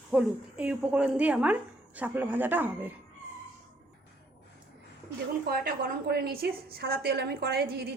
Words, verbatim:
হলুদ, এই উপকরণ দিয়ে আমার শাপলা ভাজাটা হবে। দেখুন কড়াইটা গরম করে নিয়েছি, সাদা তেল আমি কড়াইয়ে দিয়ে দিচ্ছি।